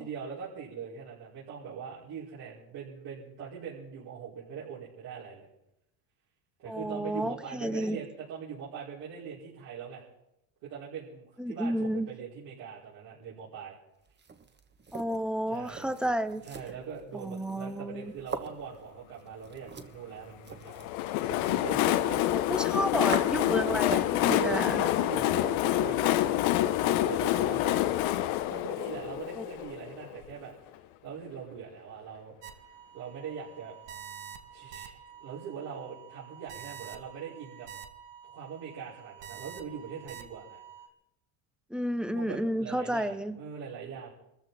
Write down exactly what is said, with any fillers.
ทีเดียวแล้วก็ติดเลยแค่นั้นนะไม่ต้องแบบว่ายื่นคะแนนเป็นเป็นตอนที่เป็นอยู่ม หกเป็นไม่ได้โอเน็ตไม่ได้อะไรเลยแต่คือตอนไปอยู่มปลายเป็นไม่ได้เรียนแต่ตอนไปอยู่มปลายเป็นไม่ได้เรียนที่ไทยแล้วไงคือตอนนั้นเป็นที่บ้านส่งไปเรียนที่อเมริกาตอนนั้นเรียนมปลายอ๋อเข้าใจใช่แล้วก็โดนแต่ประเด็นคือเราอ้อนวอนขอเขากลับมาเราไม่อยากอยู่ที่นู่นแล้วไม่ชอบหรออยู่เมืองอะไรที่อเมริกาเราไม่ได้พูดจะมีอะไรที่นั่นแต่แค่แบบเรารู้สึกเราเบื่อแล้วว่าเราเราไม่ได้อยากจะเรารู้สึกว่าเราทำทุกอย่างที่นั่นหมดแล้วเราไม่ได้อินกับความว่าอเมริกาขนาดนั้นเรารู้สึกว่าอยู่ประเทศไทยดีกว่าไงอืมอืมอืมเข้าใจเออหลายๆอย่าง